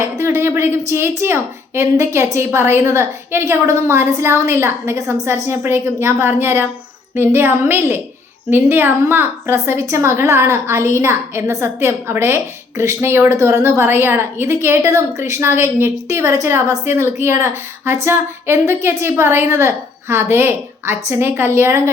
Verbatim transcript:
ഇത് കിട്ടുമ്പോഴേക്കും ചേച്ചിയോ എന്തൊക്കെയാ ചേച്ചി പറയുന്നത്, എനിക്ക് അങ്ങോട്ടൊന്നും മനസ്സിലാവുന്നില്ല എന്നൊക്കെ സംസാരിച്ചപ്പോഴേക്കും ഞാൻ പറഞ്ഞുതരാം. നിന്റെ അമ്മയില്ലേ, നിന്റെ അമ്മ പ്രസവിച്ച മകളാണ് അലീന എന്ന സത്യം അവിടെ കൃഷ്ണയോട് തുറന്നു പറയാണ്. ഇത് കേട്ടതും കൃഷ്ണാകെ ഞെട്ടി വരച്ചൊരവസ്ഥയിൽ നിൽക്കുകയാണ്. അച്ഛാ എന്തൊക്കെയാ ചേച്ചി പറയുന്നത്? അതെ, അച്ഛനെ കല്യാണം